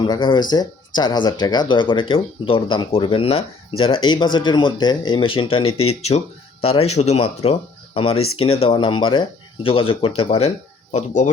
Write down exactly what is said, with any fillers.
রাখা হয়েছে চার হাজার টাকা। দয়া করে কেউ দরদাম করবেন না। যারা এই বাজেটের মধ্যে এই মেশিনটা নিতে ইচ্ছুক তারাই শুধুমাত্র আমার স্ক্রিনে দেওয়া নাম্বারে যোগাযোগ করতে পারেন।